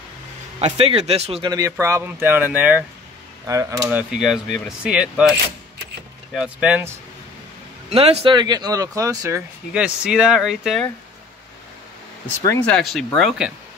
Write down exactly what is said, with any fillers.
I figured this was going to be a problem down in there. I, I don't know if you guys will be able to see it, but see how it spins? And then I started getting a little closer. You guys see that right there? The spring's actually broken.